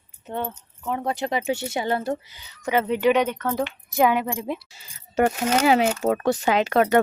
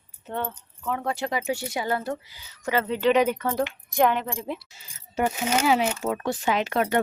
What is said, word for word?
तो कौन गछ काटुची चलतु पूरा वीडियोटा देखु जानीपर। प्रथम आम पोर्ट को साइड करदे